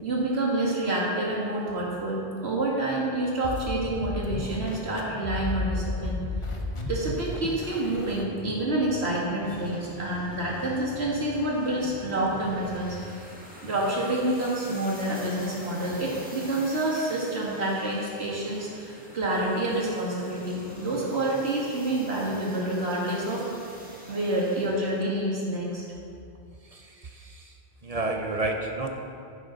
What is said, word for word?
You become less reactive and more thoughtful. Over time, you stop chasing motivation and start relying on discipline. Discipline keeps you moving even when excitement fades, and that consistency is what builds long term results. Dropshipping becomes more than a business model, it becomes a system that trains patience, clarity, and responsibility. Those qualities remain valuable regardless of where your journey leads next. Yeah, you're right. You know,